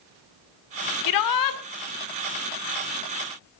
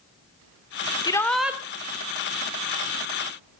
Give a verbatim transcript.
Get off!